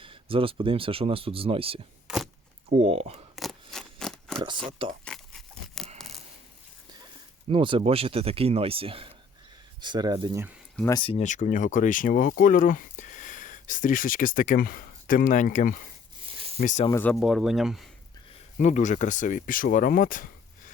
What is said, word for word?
Зараз подивимося, що у нас тут з Нойсі. О! Красота! Ну, це, бачите, такий Нойсі всередині. Насіннячко в нього коричневого кольору, стрішечки з таким темненьким місцями забарвленням. Ну, дуже красивий. Пішов аромат.